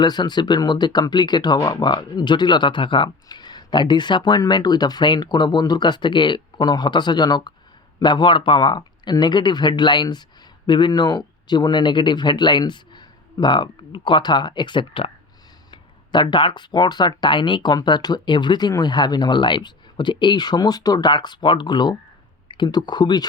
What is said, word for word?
রিলেশনশিপের মধ্যে কমপ্লিকেট হওয়া বা জটিলতা থাকা, তার ডিসঅ্যাপয়েন্টমেন্ট উইথ আ ফ্রেন্ড, কোনো বন্ধুর কাছ থেকে কোনো হতাশাজনক ব্যবহার পাওয়া, নেগেটিভ হেডলাইন্স, বিভিন্ন জীবনে নেগেটিভ হেডলাইন্স বা কথা etcetera. The dark spots R tiny compare to everything we have in our lives. বলছে এই সমস্ত ডার্ক স্পটগুলো কিন্তু খুবই